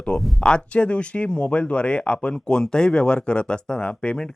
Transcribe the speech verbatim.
आजच्या दिवशी मोबाईलद्वारे आपण कोणताही व्यवहार करत असताना पेमेंट